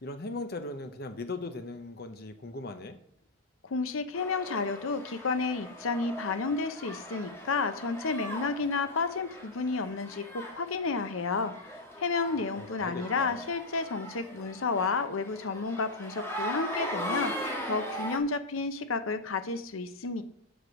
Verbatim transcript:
이런 해명 자료는 그냥 믿어도 되는 건지 궁금하네. 공식 해명 자료도 기관의 입장이 반영될 수 있으니까 전체 맥락이나 빠진 부분이 없는지 꼭 확인해야 해요. 해명 어, 내용뿐 아니라 그래야겠다. 실제 정책 문서와 외부 전문가 분석도 함께 보면 더 균형 잡힌 시각을 가질 수 있습니다.